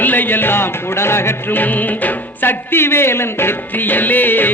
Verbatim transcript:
எல்லாம் உடனகற்றும் சக்திவேலன் வெற்றியிலே